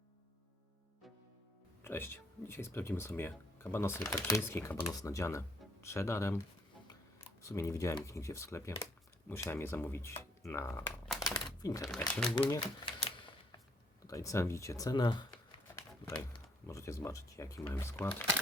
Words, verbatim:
Cześć, dzisiaj sprawdzimy sobie kabanosy tarczyńskie, kabanosy nadziane cheddarem. W sumie nie widziałem ich nigdzie w sklepie. Musiałem je zamówić na, w internecie ogólnie. Tutaj cen, widzicie cenę. Tutaj możecie zobaczyć, jaki mają skład.